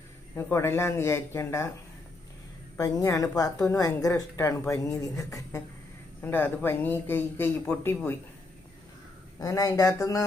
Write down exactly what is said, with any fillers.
കുടലാന്ന് വിചാരിക്കണ്ട. പഞ്ഞിയാണ്. പാത്തുവിന് ഭയങ്കര ഇഷ്ടമാണ് പഞ്ഞി. ഇതിനൊക്കെ ഉണ്ടോ? അത് പഞ്ഞി കൈ കൈ പൊട്ടിപ്പോയി. അങ്ങനെ അതിൻ്റെ അകത്തുനിന്ന്